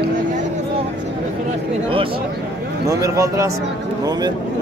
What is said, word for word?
Xo'sh. Nomer qoldirasizmi? Nomer